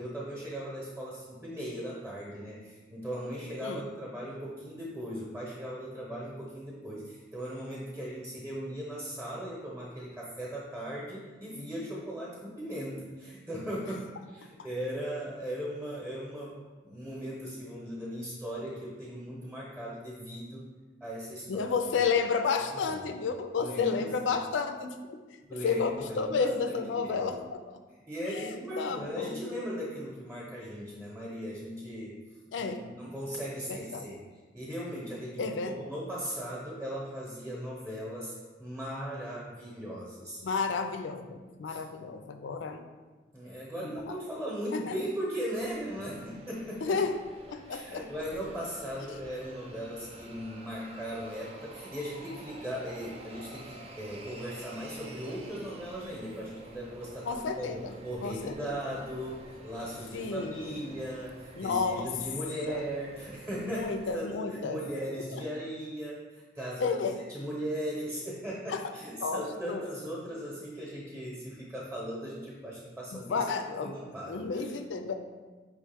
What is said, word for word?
Eu também eu chegava da escola às cinco e meia da tarde, né, então a mãe chegava do Hum. trabalho um pouquinho depois, o pai chegava do trabalho um pouquinho depois. Então era um momento que a gente se reunia na sala, ia tomar aquele café da tarde e via Chocolate com Pimenta. Era era uma era uma um momento, assim, vamos dizer, da minha história que eu tenho muito marcado devido a essa Não, história. você lembra bastante, viu? Você Lembro lembra sim. bastante. Você Lembro, gostou lembro mesmo dessa bastante. novela. E aí Tá marcou, né, a gente bom. lembra daquilo que marca a gente, né, Maria, a gente É, não consegue verdade. esquecer. E realmente a Rede É Globo, verdade. no passado, ela fazia novelas maravilhosas. Maravilhosa, maravilhosa. Agora É, agora não não dá. pode falar muito bem porque, né, não é Mas no passado eram novelas que marcaram época, e a gente tem que ligar, eh, a gente tem que, eh, conversar mais sobre outras novelas ainda, que eu acho que deve gostar Com também, certeza, como O com Rei do certeza. Gado, Laços de Sim. Família, Desejos de Nossa! Mulher, Muitas, muitas. Mulheres de Areia, Casa das É. Sete Mulheres. São Gosto. tantas outras, assim, que a gente se ficar falando, a gente acho que passa um mês Vai, inteiro que não para. um mês inteiro.